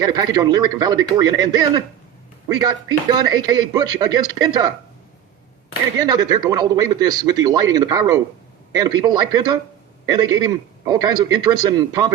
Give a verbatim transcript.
He had a package on Lyric Valedictorian, and then we got Pete Dunne, a k a. Butch, against Penta. And again, now that they're going all the way with this, with the lighting and the pyro, and people like Penta, and they gave him all kinds of entrance and pomp